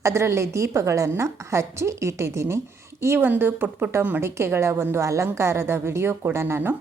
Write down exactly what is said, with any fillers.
ಅದರಲ್ಲಿ ದೀಪಗಳನ್ನು ಹಚ್ಚಿ ಇಟ್ಟಿದ್ದೀನಿ. ಈ ಒಂದು ಪುಟ್ಟ ಪುಟ್ಟ ಮಡಿಕೆಗಳ ಒಂದು ಅಲಂಕಾರದ ವಿಡಿಯೋ ಕೂಡ ನಾನು